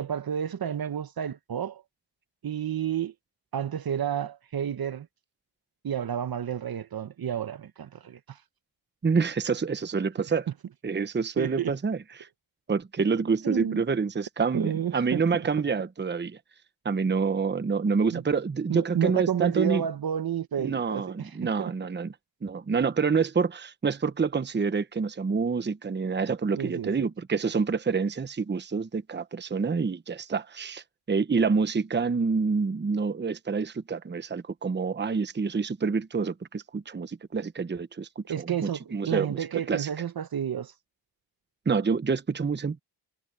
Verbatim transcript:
Aparte de eso, también me gusta el pop y antes era hater y hablaba mal del reggaetón y ahora me encanta el reggaetón. Eso, su- eso suele pasar, eso suele Sí. pasar, porque los gustos y preferencias cambian. A mí no me ha cambiado todavía, a mí no, no, no me gusta, pero d- yo No, creo que no te no ha es tanto convencido ni, Bad Bunny y Fate, así. no, no, no, no, no, no, no, no, pero no es por, no es porque lo considere que no sea música ni nada de eso, por lo que Sí, yo sí, te digo, sí. porque esos son preferencias y gustos de cada persona y ya está. Eh, y la música mm, no es para disfrutar, no es algo como, ay, es que yo soy súper virtuoso porque escucho música clásica. Yo, de hecho, escucho Es que mucho, eso, la museo de gente música que piensa eso clásica. es fastidioso. No, yo, yo escucho mucha,